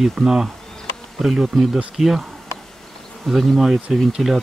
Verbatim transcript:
На прилетной доске занимается вентиляцией.